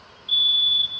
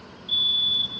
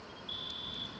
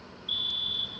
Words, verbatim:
(no speech)